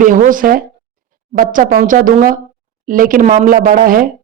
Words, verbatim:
बेहोश है, बच्चा पहुंचा दूंगा, लेकिन मामला बड़ा है।